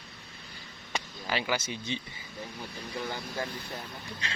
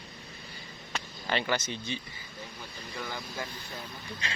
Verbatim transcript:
Aing kelas hiji. Yang gelap kan di sana.